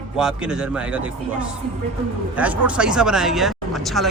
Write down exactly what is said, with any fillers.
वो आपकी नज़र में आएगा। देखो बॉस, डैशबोर्ड सही सा बनाया गया है, अच्छा लग